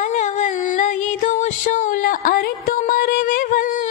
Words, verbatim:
ಅರಿತು ಮರೆವೆ